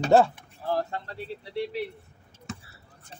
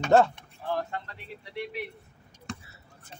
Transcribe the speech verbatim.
Dah. Oh, sang kadikit na defense.